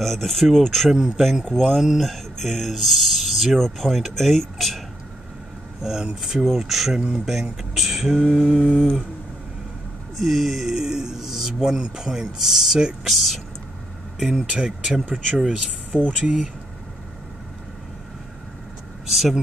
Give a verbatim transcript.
Uh, the fuel trim bank one is zero point eight, and fuel trim bank two is one point six. Intake temperature is forty. seven